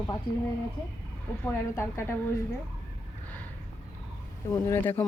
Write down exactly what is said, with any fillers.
পাঁচিল হয়ে গেছে, উপরে আরও তাল কাটা বসবে। তো বন্ধুরা দেখো